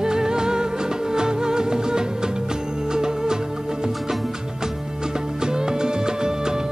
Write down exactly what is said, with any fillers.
(no speech)